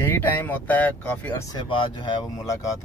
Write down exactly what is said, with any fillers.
यही टाइम होता है, काफ़ी अरसे बाद जो है वो मुलाकात